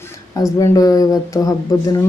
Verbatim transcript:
husband ಇವತ್ತು ಹಬ್ಬದ ದಿನ